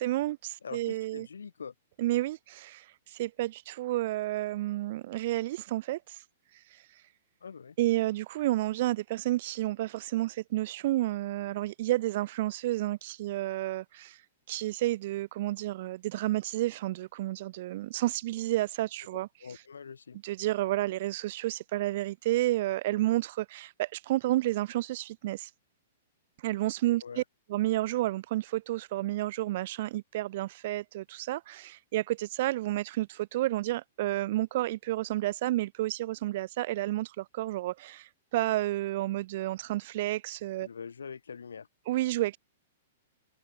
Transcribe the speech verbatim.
Forcément, Alors que c'était c'est du lit, quoi. mais oui, c'est pas du tout, hem, réaliste, en fait Ouais, bah, oui. et heu, du coup, oui, on en vient à des personnes qui ont pas forcément cette notion, heu, alors il y a des influenceuses, hein, qui, heu, qui essayent de, comment dire, heu, dédramatiser, enfin de, comment dire, de, mmh, sensibiliser à ça, tu vois? Ouais, pas mal aussi. De dire, heu, voilà, les réseaux sociaux, c'est pas la vérité, heu, elles montrent, bah, je prends par exemple les influenceuses fitness. Elles vont se montrer Ouais. leur meilleur jour, elles vont prendre une photo sur leur meilleur jour, machin, hyper bien faite, heu, tout ça et à côté de ça, elles vont mettre une autre photo, elles vont dire, heu: «Mon corps, il peut ressembler à ça, mais il peut aussi ressembler à ça» et là, elles montrent leur corps, genre, heu, pas, heu, en mode, heu, en train de flex, heu Elle va jouer avec la lumière. oui, jouer avec